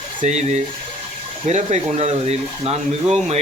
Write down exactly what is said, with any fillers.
செய்து பிறப்பை கொண்டாடுவதில் நான் மிகவும்